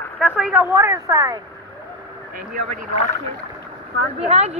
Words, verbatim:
That's why you got water inside. And he already lost his. Behind you.